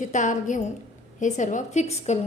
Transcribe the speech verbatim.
ची तार घेऊन हे सर्व फिक्स करून